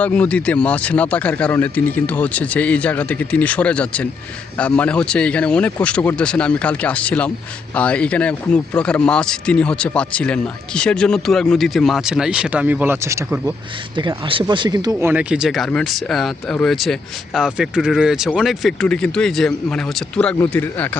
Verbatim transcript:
নদীতে মাছ না থাকার কারণে তিনি কিন্তু হচ্ছে যে এই জায়গা থেকে তিনি সরে যাচ্ছেন, মানে হচ্ছে এখানে অনেক কষ্ট করতেছেন। আমি কালকে আসছিলাম, এখানে কোনো প্রকার মাছ তিনি হচ্ছে পাচ্ছিলেন না। কিসের জন্য তুরাগ নদীতে মাছ নাই সেটা আমি বলার চেষ্টা করব। দেখেন আশেপাশে কিন্তু অনেক এই যে গার্মেন্টস রয়েছে, ফ্যাক্টরি রয়েছে, অনেক ফ্যাক্টরি কিন্তু এই যে মানে হচ্ছে তুরাগ নদীর